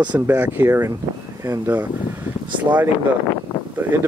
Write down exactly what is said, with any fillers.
Listen back here and and uh, sliding the, the individual